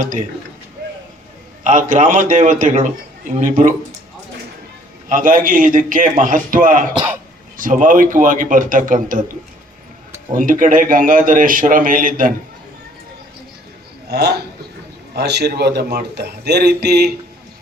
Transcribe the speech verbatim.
ಆ ಗ್ರಾಮ ದೇವತೆಗಳು ಇವರಿಬ್ಬರು. ಹಾಗಾಗಿ ಇದಕ್ಕೆ ಮಹತ್ವ ಸ್ವಾಭಾವಿಕವಾಗಿ ಬರ್ತಕ್ಕಂಥದ್ದು. ಒಂದು ಕಡೆ ಗಂಗಾಧರೇಶ್ವರ ಮೇಲಿದ್ದಾನೆ, ಆಶೀರ್ವಾದ ಮಾಡ್ತಾ, ಅದೇ ರೀತಿ